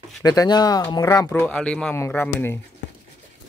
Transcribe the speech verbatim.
Kelihatannya mengeram bro, A lima mengeram ini.